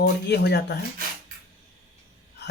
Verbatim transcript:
और ये हो जाता है